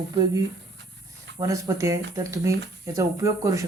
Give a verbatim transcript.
उपयोगी वनस्पती आहे, तर तुम्ही याचा उपयोग करू शकता.